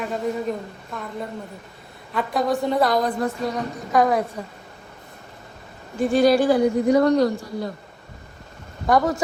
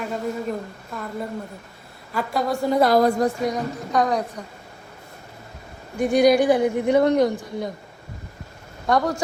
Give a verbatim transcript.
तिथे घेऊन पार्लरमध्ये आत्तापासूनच आवाज बसल्यानंतर काय व्हायचं. दीदी रेडी झाली, दीदीला पण घेऊन चाललो. बाबू